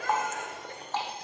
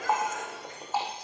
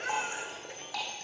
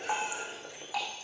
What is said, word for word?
(no speech)